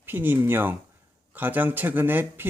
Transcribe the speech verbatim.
핀 임명, 가장 최근에 핀